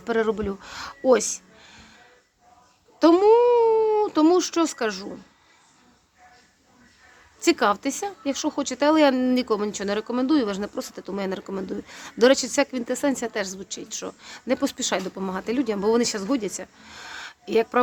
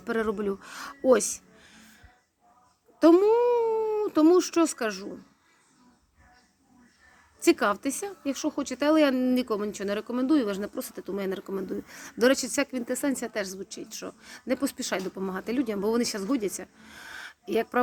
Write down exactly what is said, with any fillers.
перероблю. Ось. Тому, тому що скажу. Цікавтеся, якщо хочете, але я нікому нічого не рекомендую, ви ж не просите, тому я не рекомендую. До речі, ця квінтесенція теж звучить, що не поспішай допомагати людям, бо вони зараз годяться. І, як правило,